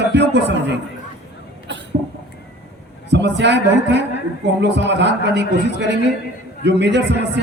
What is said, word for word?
को समझेंगे। समस्याएं बहुत हैं, उनको हम लोग समाधान करने की कोशिश करेंगे। जो मेजर समस्या